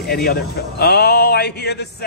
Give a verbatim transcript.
Any other? Oh, I hear the sound.